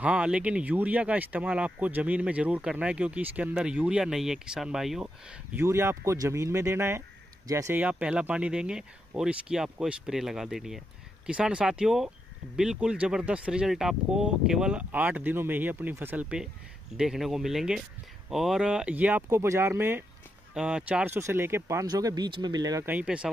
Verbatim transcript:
हाँ, लेकिन यूरिया का इस्तेमाल आपको ज़मीन में ज़रूर करना है, क्योंकि इसके अंदर यूरिया नहीं है किसान भाइयों। यूरिया आपको ज़मीन में देना है, जैसे ही आप पहला पानी देंगे, और इसकी आपको स्प्रे लगा देनी है। किसान साथियों, बिल्कुल ज़बरदस्त रिजल्ट आपको केवल आठ दिनों में ही अपनी फसल पे देखने को मिलेंगे। और ये आपको बाज़ार में चार सौ से लेके पाँच सौ के बीच में मिलेगा, कहीं पे